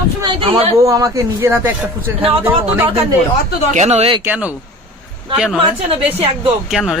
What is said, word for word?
আমার বউ আমাকে নিজের হাতে একটা ফুচকা খাইয়ে দেয়। কেন এ কেন কেন মারছে না বেশি একদম কেন?